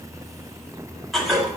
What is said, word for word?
(no speech)